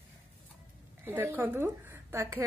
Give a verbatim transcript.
ଦେଖନ୍ତୁ ତା